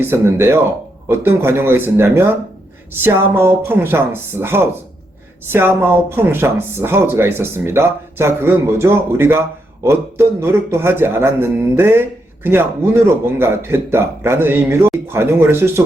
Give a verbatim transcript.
있었는데요. 어떤 관용어가 있었냐면 瞎猫碰上死耗子, 瞎猫碰上死耗子가 있었습니다. 자, 그건 뭐죠? 우리가 어떤 노력도 하지 않았는데 그냥 운으로 뭔가 됐다라는 의미로 이 관용어를 쓸 수가